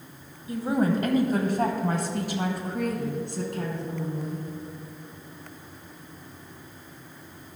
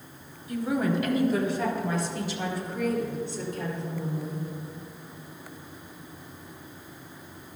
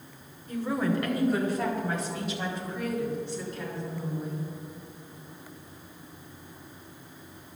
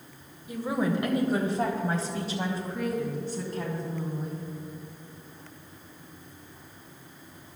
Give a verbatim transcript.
You ruined any good effect my speech might have created, said Kenneth gloomily.